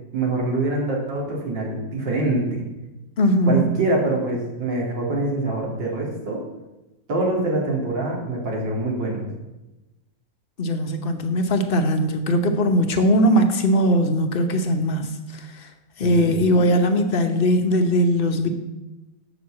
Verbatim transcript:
mejor le hubieran dado otro final diferente. Ujú. Cualquiera, pero pues me dejó con ese sabor. De resto, todos los de la temporada me parecieron muy buenos. Yo no sé cuántos me faltarán. Yo creo que por mucho uno, máximo dos, no creo que sean más. Eh, y Mm, voy a la mitad del de, del de los